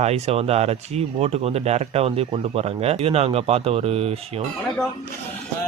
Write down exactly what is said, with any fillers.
ஐஸை வந்து அரைச்சி போட்டுக்கு வந்து டைரெக்டாக வந்து கொண்டு போகிறாங்க. இது நாங்கள் பார்த்த ஒரு விஷயம்.